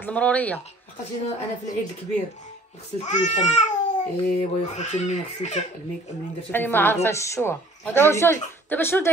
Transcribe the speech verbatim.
المروريه. لقيتينا انا في العيد الكبير غسلت اللحم. ايوا يا خوتي منين غسلته منين درتو انا ما عارفاش شو هذا. واش دابا شنو